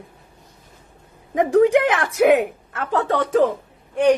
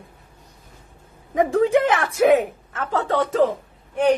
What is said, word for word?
না দুইটাই আছে আপাতত। এই